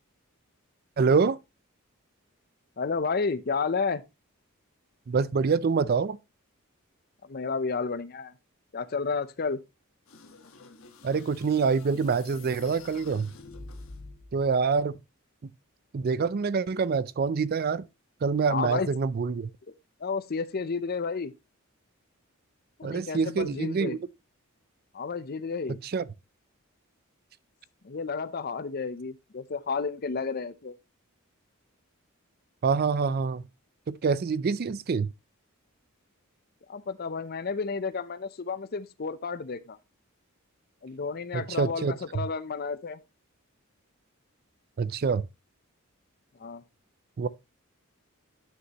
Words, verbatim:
Hello. Hello भाई, क्या हाल है। बस बढ़िया, तुम बताओ। अब मेरा भी हाल बढ़िया है। क्या चल रहा है आजकल। अरे कुछ नहीं, आईपीएल के मैचेस देख रहा था कल का। तो यार, देखा तुमने कल का मैच? कौन जीता यार? कल मैं हाँ मैच भाई। देखना भूल गया। वो सीएसके जीत गए भाई। पता अरे नहीं कैसे सीएसके पर जीत जीत गई गई। मतलब? हाँ भाई, जीत गई। अच्छा। मुझे लगा था हार जाएगी, जैसे हाल इनके लग रहे थे। हाँ हाँ हाँ हाँ हाँ। तो कैसे जीत गई सीएसके? क्या पता भाई, मैंने भी नहीं देखा। मैंने सुबह में सिर्फ स्कोर कार्ड देखा। धोनी ने अच्छा अठारह बॉल अच्छा में अच्छा। सत्रह रन बनाए थे। अच्छा। हाँ। वाह।